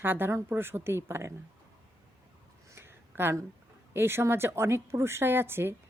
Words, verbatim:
সাধারণ পুরুষ হতেই পারে না। কারণ এই সমাজে অনেক পুরুষরাই আছে